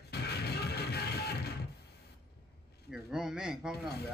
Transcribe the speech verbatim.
You're a grown man. Calm down, guys.